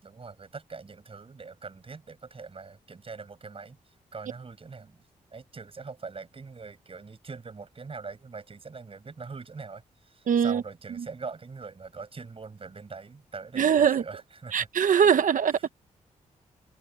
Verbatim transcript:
Đúng rồi, về tất cả những thứ để cần thiết để có thể mà kiểm tra được một cái máy, coi Dạ. nó hư chỗ nào. Đấy, Trường sẽ không phải là cái người kiểu như chuyên về một cái nào đấy, nhưng mà Trường sẽ là người biết nó hư chỗ nào ấy. Ừm. Sau rồi Trường sẽ gọi cái người mà có chuyên môn về bên đấy tới để sửa chữa.